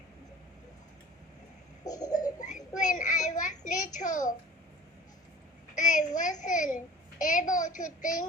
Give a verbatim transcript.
When I was little, I wasn't able to drink